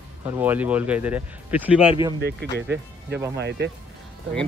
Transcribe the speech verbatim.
और वॉलीबॉल का इधर है। पिछली बार भी हम देख के गए थे जब हम आए थे, तो